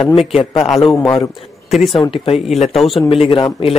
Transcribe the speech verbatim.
தன்மைக்கேற்ப அளவு மாறும். Three seventy five இல்ல தௌசண்ட் மில்லிகிராம் இல்ல